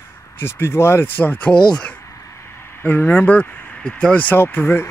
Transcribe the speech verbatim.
Just be glad it's not cold. And remember, it does help prevent